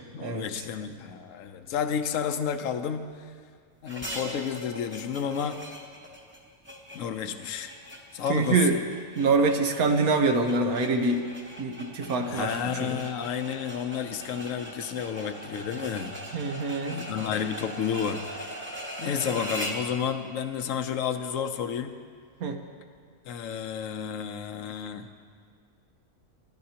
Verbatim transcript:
Norveç'te mi? Evet. Sadece ikisi arasında kaldım. Hani Portekiz'dir diye düşündüm ama Norveç'miş. Çünkü Norveç İskandinavya'da, onların ayrı bir ittifakı var. Ha, aynen, onlar İskandinav ülkesine olarak gidiyor değil mi? Onların ayrı bir topluluğu var. Neyse bakalım, o zaman ben de sana şöyle az bir zor sorayım. Ee,